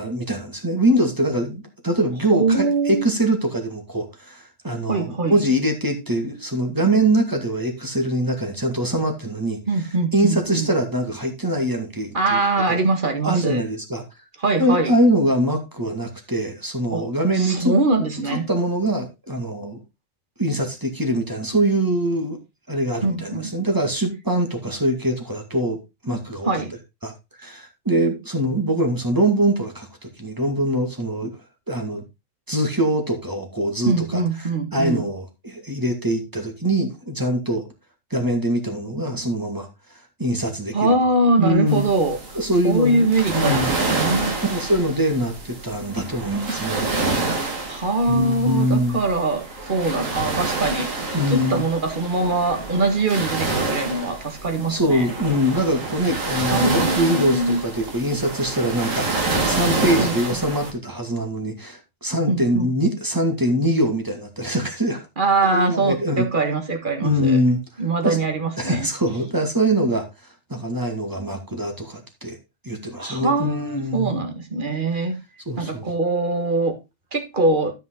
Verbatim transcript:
みたいなんですね。Windows ってなんか、例えば行、Excel とかでもこう、あの、文字入れていって、その画面の中では Excel の中にちゃんと収まってるのに、印刷したらなんか入ってないやんけ。ああ、あります、あります。あるじゃないですか。はいはい。ああいうのが Mac はなくて、その画面に使ったものが、あの、印刷できるみたいな、そういう、あれがあるみたいなんですね。だから出版とかそういう系とかだと Mac が多かったりとか。で、その僕らもその論文とか書くときに論文のその、あの、図表とかをこう図とか、ああいうのを入れていったときに、ちゃんと画面で見たものがそのまま印刷できる。ああ、なるほど。そういうの、そういうメリットなんですね。そういうのでなってたんだと思いますね。はあ、だから、そうだな、確かに。作ったものがそのまま同じように出てくれるのは助かりますそう、うね。ん、だからこうね、あの、Windows とかでこう印刷したらなんかさんページで収まってたはずなのに、さんてんに、さんてんに行みたいになったりとかで、ああ、そね、う、よくあります、よくありうます。ん、未だにありますね。そう、だからそういうのが、なんかないのが Mac だとかって言ってましたね。うはあ、そうん。なんですね。そうなんかそう。こう、結構、